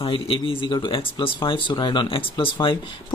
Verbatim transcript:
side A B is equal to x plus five, so write down x plus five.